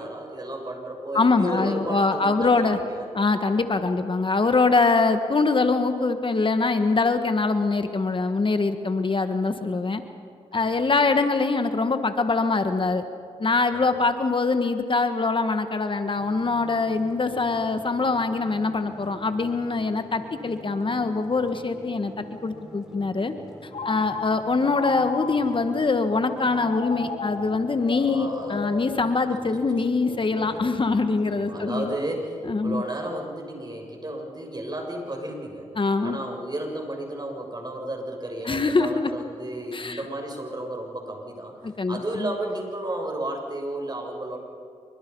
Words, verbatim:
இதெல்லாம் பண்றப்போ ஆமாங்க. எப்படி அது இருந்திருக்கும் அ அந்த அவரோட தருணங்கள்? ஆ கண்டிப்பா, கண்டிப்பாங்க. அவரோட தூண்டுதலும், ஊக்குவிப்பும் இல்லன்னா, இந்த அளவுக்கு என்னால முன்னேறிக்க முடி முன்னேறி இருக்க முடியாதுன்னு தான் சொல்லுவேன். அ எல்லா இடங்கள்லயும் எனக்கு ரொம்ப பக்கபலமா இருந்தாரு. நான் இவ்ளோ பார்க்கும்போது, "நீ இதுக்காக இவ்வளோலாம் மெனக்கெட வேண்டாம். உன்னோட இந்த ச சம்பளம் வாங்கி நம்ம என்ன பண்ண போறோம்?" அப்படின்னு என்ன தட்டி கழிக்காம, ஒவ்வொரு விஷயத்தையும் என்ன தட்டி குடுத்து தூக்கினாரு. அ அ "உன்னோட ஊதியம் வந்து உனக்கான உரிமை. அது வந்து நீ அ நீ சம்பாதிச்சது நீ செய்யலாம்." அப்படிங்கிறத சொல்லி அதாவது இவ்வளோ ஆமா. நேரம் வந்து நீங்க என்கிட்ட வந்து எல்லாத்தையும் பகிர்ந்தீங்க. ஆ. ஆனா உயர்ந்த மனிதனா உங்க கணவர் தான் இருந்திருக்காரு. ஏன்னா இந்த காலத்தில வந்து இந்த மாரி சொல்றவங்க ரொம்ப கம்மி தான். அதுவும் கண்டிப்பா. இல்லாம நீங்களும் அவர் வார்த்தையோ, இல்ல அவங்களோட